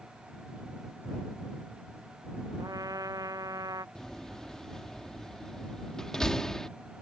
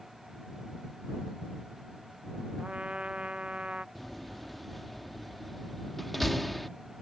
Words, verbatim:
(no speech)